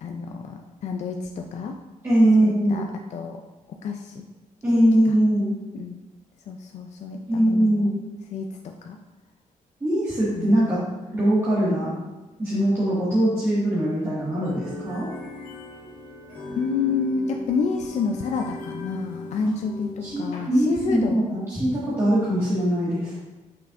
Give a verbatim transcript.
あのサンドイッチとか、えー、そういったあとお菓子、ケーキか、うん、そうそうそういったもの、えー、スイーツとか。ニースってなんかローカルな地元のご当地グルメみたいなのあるんですか？うーん、やっぱニースのサラダかな、アンチョビとかシーフードも聞いたことあるかもしれないです。